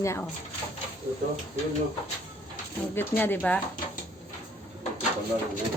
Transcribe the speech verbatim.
Niya, oh. Ito, yun yun. Ang cute niya, di ba?